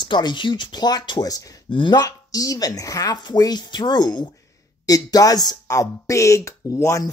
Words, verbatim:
got a huge plot twist. Not even halfway through, it does a big one